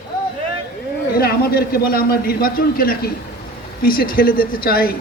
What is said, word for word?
এরা আমাদেরকে বলে আমরা নির্বাচনকে নাকি পিছে ঠেলে দিতে চাই।